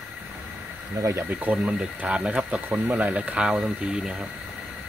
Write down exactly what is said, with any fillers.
แล้วก็อย่าไปคนมันเด็ดขาดนะครับแต่คนเมื่อไหร่ละคาวทันทีเนี่ยครับ